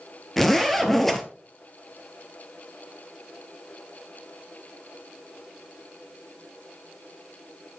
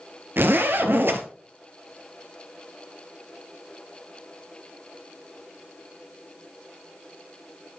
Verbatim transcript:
(no speech)